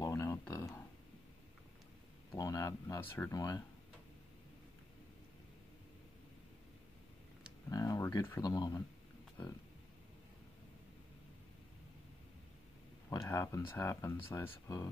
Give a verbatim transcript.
blown out the blown out in a certain way. Now we're good for the moment, but what happens happens, I suppose.